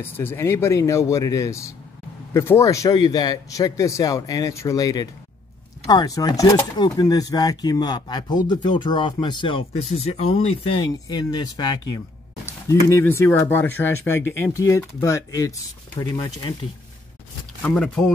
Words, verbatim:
Does anybody know what it is? Before I show you that, check this out, and it's related. Alright, so I just opened this vacuum up. I pulled the filter off myself. This is the only thing in this vacuum. You can even see where I bought a trash bag to empty it, but it's pretty much empty. I'm going to pull